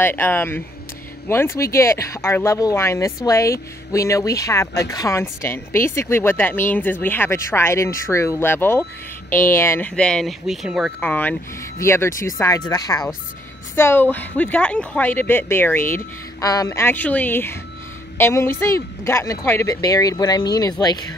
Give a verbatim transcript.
But um, once we get our level line this way, we know we have a constant. Basically what that means is we have a tried and true level, and then we can work on the other two sides of the house. So we've gotten quite a bit buried. Um, actually, and when we say gotten quite a bit buried, what I mean is like